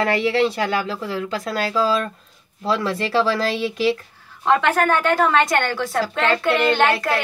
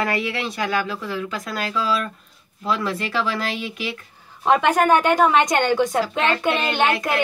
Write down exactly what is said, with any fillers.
बनाइएगा, इंशाल्लाह आप लोग को जरूर पसंद आएगा और बहुत मजे का बना है ये केक। और पसंद आता है तो हमारे चैनल को सब्सक्राइब करें, लाइक करें।